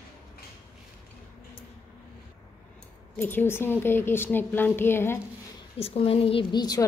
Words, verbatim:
देखिए उसी में का एक स्नेक प्लांट ये है। इसको मैंने ये बीच वाला